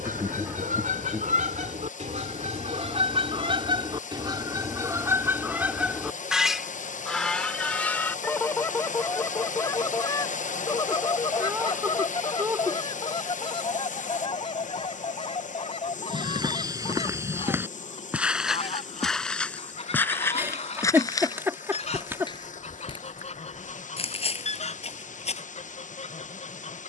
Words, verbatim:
(no speech)